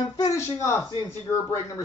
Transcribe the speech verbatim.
And finishing off C N C group break number